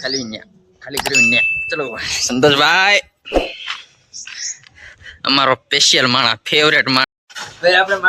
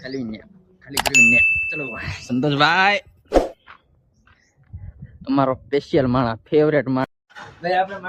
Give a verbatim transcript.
ખાલી ન્યા ખાલી કર્યું ન્યા. ચલો સંતોષભાઈ અમારો સ્પેશિયલ માણસ, ફેવરેટ માણસ. ભાઈ આપણે